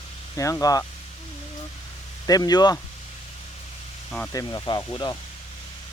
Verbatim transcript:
ยังก็เต็มอยู่อ๋อเต็มกับฝาคุดเอา